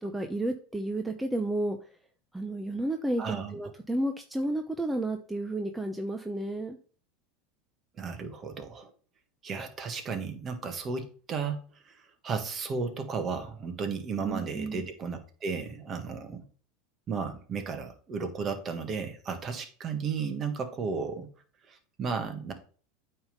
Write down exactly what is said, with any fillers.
人がいるっていうだけでも、あの、世の中にとってはああ。とても貴重なことだなっていう風に感じますね。なるほど。いや、確かになんかそういった発想とかは、ほんとに今まで出うんうん。てこなくて、あの、まあ、目から鱗だったので、あ、確かになんかこう、まあ、な